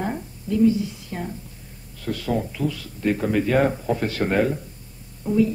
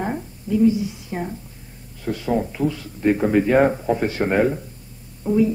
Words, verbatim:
Des musiciens. Ce sont tous des comédiens professionnels? Oui.